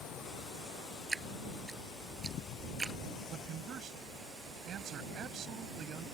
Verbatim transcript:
But conversely, ants are absolutely